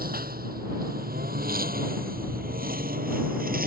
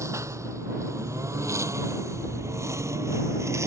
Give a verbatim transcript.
(no speech)